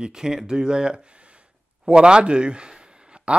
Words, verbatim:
You can't do that. What I do, I